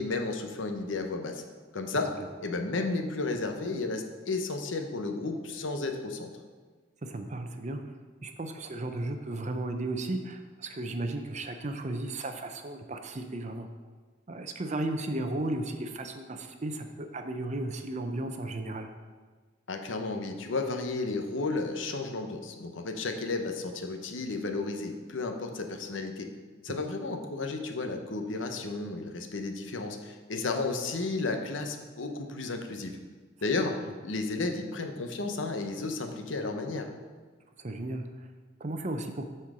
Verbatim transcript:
même en soufflant une idée à voix basse. Comme ça, Ok. eh ben, même les plus réservés, ils restent essentiels pour le groupe sans être au centre. Ça, ça me parle, c'est bien. Et je pense que ce genre de jeu peut vraiment aider aussi, parce que j'imagine que chacun choisit sa façon de participer vraiment. Euh, Est-ce que varier aussi les rôles et aussi les façons de participer, ça peut améliorer aussi l'ambiance en général? Ah, clairement, oui. Tu vois, varier les rôles change l'ambiance. Donc, en fait, chaque élève va se sentir utile et valorisé, peu importe sa personnalité. Ça va vraiment encourager, tu vois, la coopération et le respect des différences. Et ça rend aussi la classe beaucoup plus inclusive. D'ailleurs, les élèves, ils prennent confiance hein, et ils osent s'impliquer à leur manière. Je trouve ça génial. Comment faire aussi pour